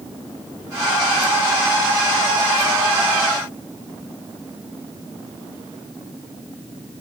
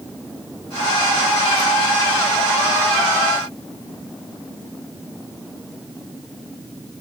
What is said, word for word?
(no speech)